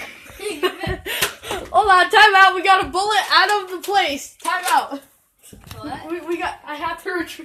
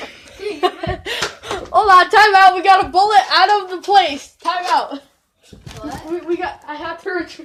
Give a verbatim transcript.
Hold on, time out. We got a bullet out of the place. Time out. What? We, we got. I have to retrieve.